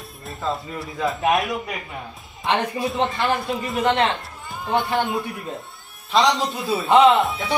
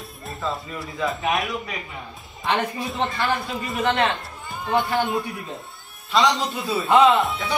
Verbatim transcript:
ये तो अपनी उड़ी जा डायलॉग देखना आज इसके मुझे तुम्हारा थाना संगीत बजाना तुम्हारा थाना मोती दिबे थाना मत तुई हां